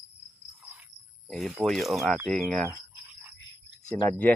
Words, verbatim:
Ayun po yung ating uh, sinadya